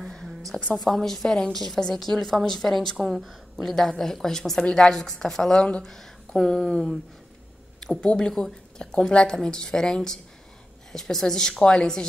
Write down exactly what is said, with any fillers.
Uhum. Só que são formas diferentes de fazer aquilo e formas diferentes com o lidar com a responsabilidade do que você está falando, com o público, que é completamente diferente. As pessoas escolhem, se